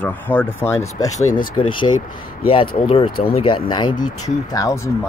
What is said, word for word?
are hard to find, especially in this good a shape. Yeah, it's older. It's only got ninety-two thousand miles.